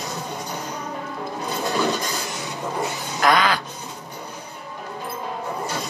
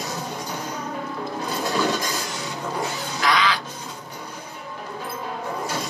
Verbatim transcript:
Ah!